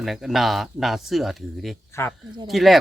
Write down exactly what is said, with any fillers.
นั่นก็หน้าหน้าเสื้อถือดิครับที่แรก